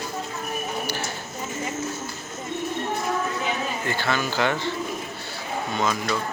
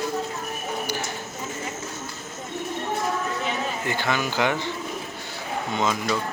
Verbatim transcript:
এখানকার মণ্ডপ